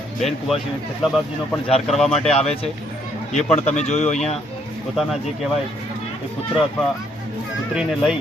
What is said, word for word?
બેન કુવાસીને થેતલા બાપજીનો પણ જાહેર કરવા માટે આવે છે। એ પણ તમે જોયું અહીંયા પોતાના જે કહેવાય એ પુત્ર અથવા પુત્રીને લઈ